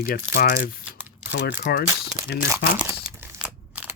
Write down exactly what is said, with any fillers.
You get five colored cards in this box.